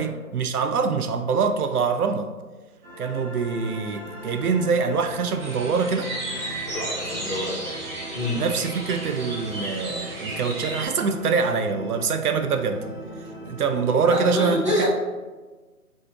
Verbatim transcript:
مش على الارض، مش على البلاط ولا على الرمله، كانوا بي... جايبين زي الواح خشب مدوره كده، نفس فكره الكاوتشات. انا حاسسك بتتريق عليا والله، بس انا كلامك ده بجد. انت مدوره كده شبه